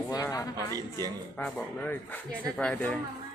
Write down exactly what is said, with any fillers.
ว่าได้ยินเสียงป้าบอกเลยไฟแดง